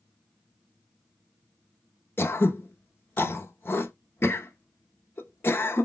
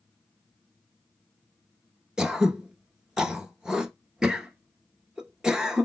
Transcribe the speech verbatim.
(no speech)